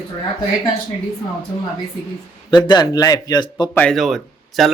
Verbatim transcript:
આ તો એકાંશની ડીશમાં હું જમવા બેસી ગઈ. બધા લાઈફ જસ્ટ પપ્પાએ જોવો